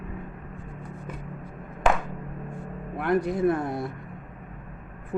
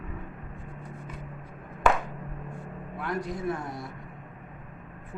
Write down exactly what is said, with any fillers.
وعندي هنا